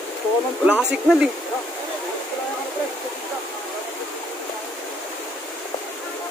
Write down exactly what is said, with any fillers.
Wala ka signal eh.